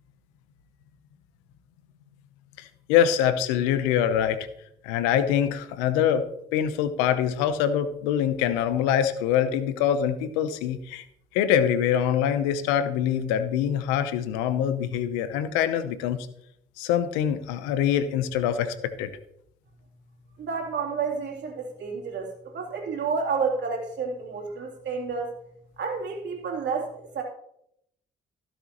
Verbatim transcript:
Yes, absolutely, you're right. And I think another painful part is how cyberbullying can normalize cruelty because when people see hate everywhere online, they start to believe that being harsh is normal behavior and kindness becomes something uh, rare instead of expected. That normalization is dangerous because it lowers our collection emotional standards and make people less